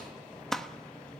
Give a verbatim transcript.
(no speech)